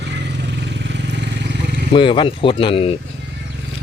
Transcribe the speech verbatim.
มื้อวันพุธนั่น